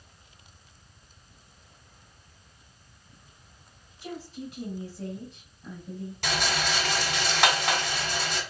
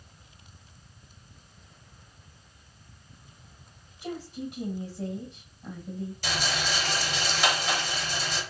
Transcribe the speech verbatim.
Just Eugenia's age, I believe.